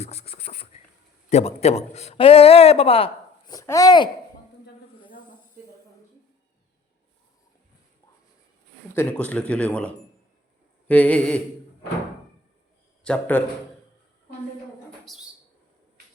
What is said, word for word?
ते बघ ते बघ ए बाबा ए त्याने कसलं केलंय मला ए ए चॅप्टर